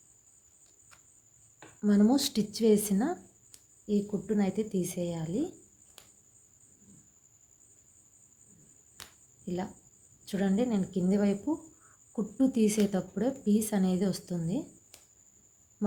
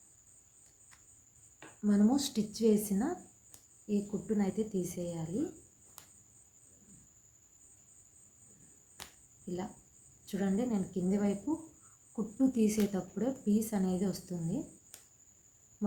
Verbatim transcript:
మనము స్టిచ్ వేసిన ఈ కుట్టునైతే తీసేయాలి. ఇలా చూడండి, నేను కింది వైపు కుట్టు తీసేటప్పుడే పీస్ అనేది వస్తుంది.